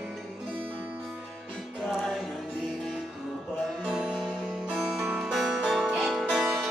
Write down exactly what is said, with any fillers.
ika'y nandito pa rin.